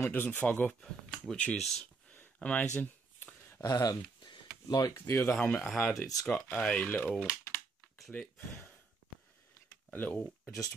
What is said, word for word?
It doesn't fog up, which is amazing. Um, like the other helmet I had, it's got a little clip, a little adjustable